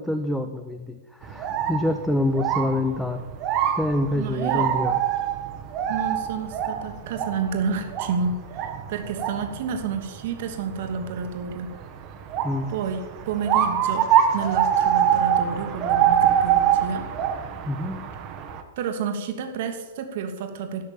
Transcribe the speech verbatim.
tutto il giorno, quindi di certo non posso lamentare. Te invece no, che continuare? Non sono stata a casa neanche un attimo, perché stamattina sono uscita e sono andata al laboratorio. Mm. Poi pomeriggio nell'altro laboratorio, quello di microbiologia. Mm-hmm. Però sono uscita presto e poi ho fatto apertura.